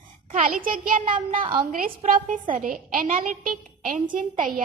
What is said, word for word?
ખાલી જગ્યા નામના અંગ્રેજ પ્રોફેસરે એનાલિટિક એન્જિન તૈયાર